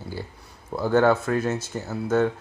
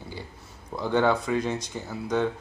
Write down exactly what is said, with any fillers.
तो अगर आप फ्री रेंज के अंदर